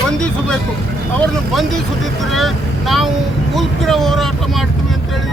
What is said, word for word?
ಬಂಧಿಸಬೇಕು. ಅವ್ರನ್ನ ಬಂಧಿಸದಿದ್ದರೆ ನಾವು ಉಗ್ರ ಹೋರಾಟ ಮಾಡ್ತೀವಿ ಅಂತೇಳಿ